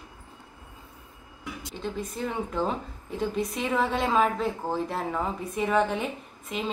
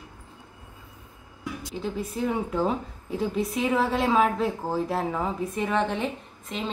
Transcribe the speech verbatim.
ಇದು ಬಿಸಿ ಉಂಟು, ಇದು ಬಿಸಿ ಇರುವಾಗಲೇ ಮಾಡಬೇಕು. ಇದನ್ನು ಬಿಸಿ ಇರುವಾಗಲೇ ಸೇಮ್